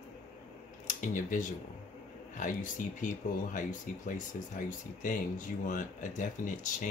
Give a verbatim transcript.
in your visual. How you see people, how you see places, how you see things. You want a definite change.